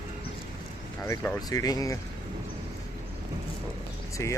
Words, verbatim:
అది cloud seeding